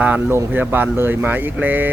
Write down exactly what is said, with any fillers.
โรงพยาบาลเลยมาอีกแล้ว